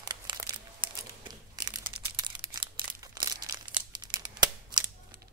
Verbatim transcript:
(no speech)